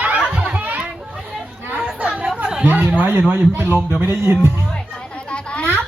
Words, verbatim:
ยินยินไว้ยินไว้อย่าเพิ่งเป็นลมเดี๋ยวไม่ได้ยินนับ